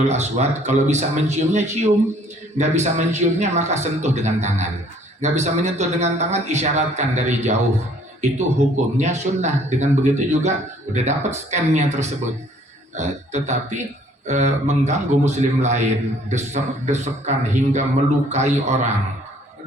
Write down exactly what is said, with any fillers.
Aswad, kalau bisa menciumnya cium, nggak bisa menciumnya maka sentuh dengan tangan, nggak bisa menyentuh dengan tangan isyaratkan dari jauh, itu hukumnya sunnah. Dengan begitu juga udah dapat scan-nya tersebut. eh, tetapi eh, mengganggu muslim lain, desek-desekan hingga melukai orang,